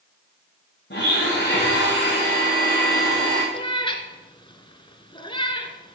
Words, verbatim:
(no speech)